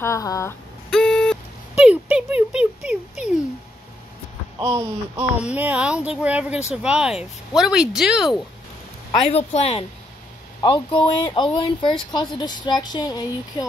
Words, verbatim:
Haha. Mm, pew, pew, pew, pew, pew, pew. Um, oh man, I don't think we're ever gonna survive. What do we do? I have a plan. I'll go in, I'll go in first, cause a distraction, and you kill